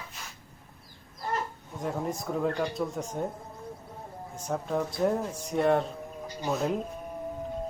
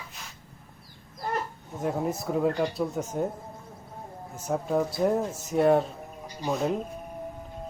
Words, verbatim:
এখন স্ক্রুবের কাজ চলতেছে। সাপটা হচ্ছে সিআর মডেল।